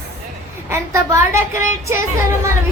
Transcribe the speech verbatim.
ఎంత బాగా డెకరేట్ చేశారు మన